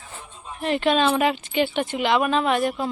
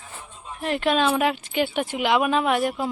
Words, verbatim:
এখানে আমরা আজকে একটা চুলা বানাবো, দেখো